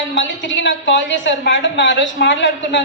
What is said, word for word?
మళ్ళీ తిరిగి నాకు కాల్ చేశారు, మేడం ఆ రోజు మాట్లాడుకున్నాను